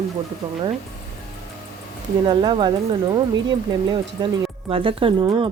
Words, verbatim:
போட்டுக்கோங்க. இது நல்லா வதங்கணும். மீடியம் ஃப்ளேம்லேயே வச்சு தான் நீங்கள் வதக்கணும்.